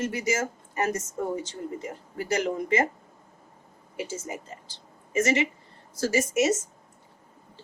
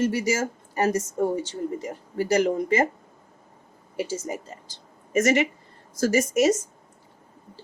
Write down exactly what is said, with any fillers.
will be there and this OH will be there with the lone pair. It is like that, isn't it? So this is